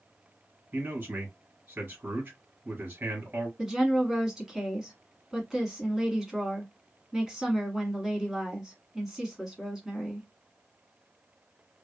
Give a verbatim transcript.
"He knows me," said Scrooge, with his hand all The general rose decays, But this in lady's drawer Makes summer when the lady lies In ceaseless rosemary.